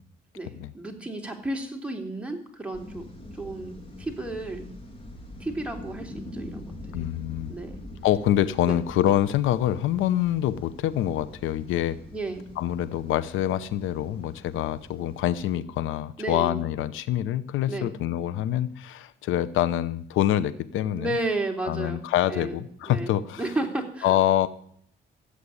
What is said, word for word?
네. 루틴이 잡힐 수도 있는 그런 좀 좀 팁을 팁이라고 할 수 있죠, 이런 것들이. 음. 네. 어 근데 저는 네. 그런 생각을 한 번도 못 해 본 것 같아요. 이게 예. 아무래도 말씀하신 대로 뭐 제가 조금 관심이 있거나 네. 좋아하는 이런 취미를 클래스로 네. 등록을 하면 제가 일단은 돈을 냈기 때문에 네. 일단은 맞아요. 가야 되고 예. 네. 또 어